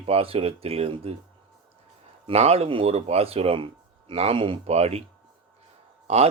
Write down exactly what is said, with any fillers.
பாசுரத்திலிருந்து நாளும் ஒரு பாசுரம் நாமும் பாடி